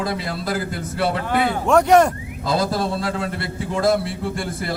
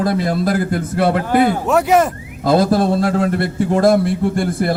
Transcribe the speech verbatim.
కూడా మీ అందరికి తెలుసు కాబట్టి అవతల ఉన్నటువంటి వ్యక్తి కూడా మీకు తెలుసు.